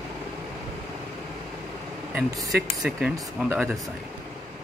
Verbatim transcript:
and six seconds on the other side.